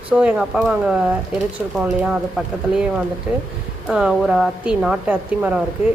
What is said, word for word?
So எங்கள் அப்பாவை அங்கே எரிச்சிருக்கோம் இல்லையா, அது பக்கத்துலேயே வந்துட்டு ஒரு அத்தி நாட்டு அத்தி மரம் இருக்குது.